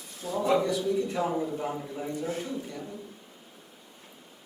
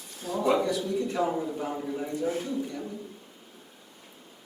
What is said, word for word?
Well, I guess we could tell them where the boundary lines are too, can't we?